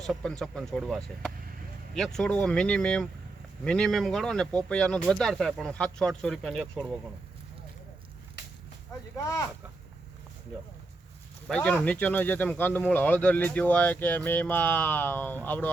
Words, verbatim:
છપ્પન છપ્પન છોડવા છે. એક છોડવો મિનિમમ મિનિમમ ગણો ને પોપૈયાનો જ વધારે થાય, પણ સાતસો આઠસો રૂપિયાનો એક છોડવો ગણો. બાકી નીચેનો જે તમે કંદમૂળ હળદર લીધી હોય કે મેં એમાં આપણો